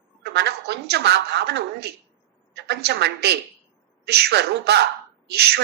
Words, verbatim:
ఇప్పుడు మనకు కొంచెం ఆ భావన ఉంది. ప్రపంచం అంటే విశ్వరూప ఈశ్వర